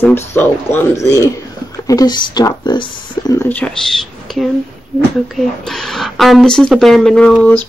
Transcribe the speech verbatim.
I'm so clumsy. I just dropped this in the trash can. Okay. Um, this is the Bare Minerals